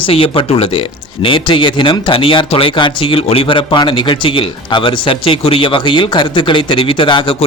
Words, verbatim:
செய்யப்பட்டுள்ளது. நேற்றைய தினம் தனியார் தொலைக்காட்சியில் ஒளிபரப்பான நிகழ்ச்சியில் அவர் சர்ச்சைக்குரிய வகையில் கருத்துக்களை தெரிவித்ததாக